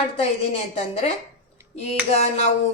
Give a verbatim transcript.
ಮಾಡ್ತಾ ಇದ್ದೀನಿ ಅಂತಂದರೆ, ಈಗ ನಾವು